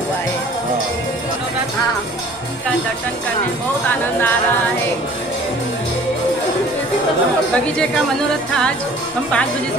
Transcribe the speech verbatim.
हुआ है। हाँ, का दर्शन करने में बहुत आनंद आ रहा है। बगीचे का मनोरथ था आज। हम पाँच बजे